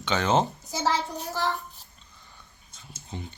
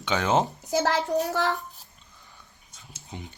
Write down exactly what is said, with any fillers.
까요? 제발 좋은 거.